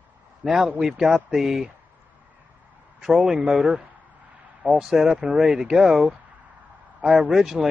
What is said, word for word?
Now that we've got the trolling motor all set up and ready to go, I originally